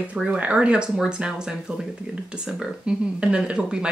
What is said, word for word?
through. I already have some words now as I'm filming at the end of December. Mm-hmm. And then it'll be my